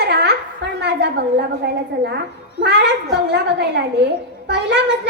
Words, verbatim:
पण माझा बंगला बघायला चला. महाराज बंगला बघायला आले. पहिला मजला